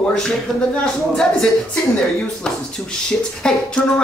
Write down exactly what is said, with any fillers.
Worse shape than the national debt, is it? Sitting there useless as two shits. Hey, turn around.